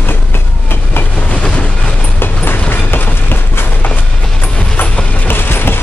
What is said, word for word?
(no speech)